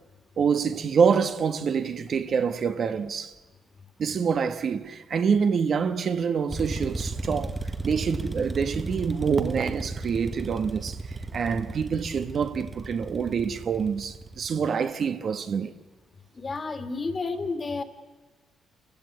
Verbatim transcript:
Or is it your responsibility to take care of your parents? This is what I feel. And even the young children also should stop. They should uh, there should be more awareness created on this, and people should not be put in old age homes. This is what I feel personally. Yeah, even they